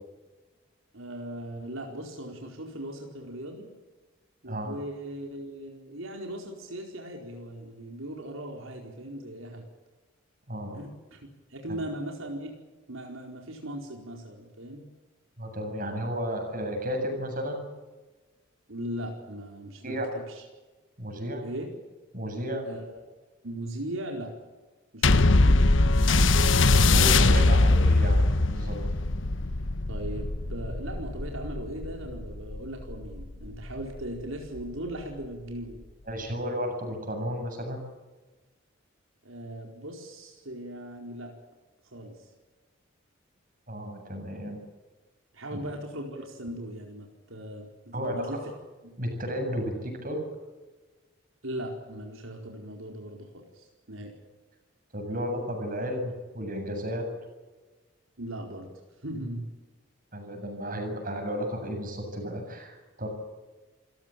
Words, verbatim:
آه لا بص، هو مش مشهور في الوسط الرياضي، اه. ويعني الوسط السياسي عادي، هو يعني بيقول آراءه عادي، فاهم، زي أي حد. اه. لكن ما ما مثلا إيه، ما ما ما فيش منصب مثلا، فاهم. آه، طب يعني هو آه، كاتب مثلا؟ لا، ما مش ما مذيع؟ بيكتبش. مذيع؟ إيه. مذيع؟ آه مذيع، لا مش مذيع. طبيعة عمله ايه يعني بالظبط؟ طيب آه، لا، ما طبيعة عمله إيه ده، ده أنا بقول لك هو مين، أنت حاولت تلف وتدور لحد ما تجيبه. ماشي، هو له علاقة بالقانون مثلا؟ آه بص يعني لا خالص. اه تمام. حاول بقى تخرج بره الصندوق، يعني ما ت... هو ما تلفش. علاقة بالترند وبالتيك توك؟ لا، ملوش علاقة بالموضوع ده برضه خالص نهائي. طب له علاقة بالعلم والإنجازات؟ لا برضه. أنا ده ما هيبقى له علاقة بإيه بالظبط بقى؟ طب